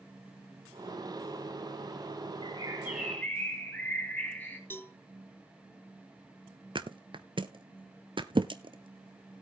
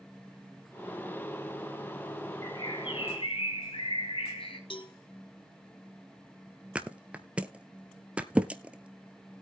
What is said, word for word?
(no speech)